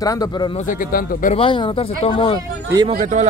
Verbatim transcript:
registrando, pero no sé qué tanto. Pero vayan a anotarse, de todos modos. Dijimos que toda la